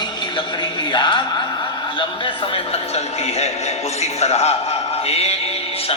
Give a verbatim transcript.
की लकड़ी की आग लंबे समय तक चलती है, उसी तरह एक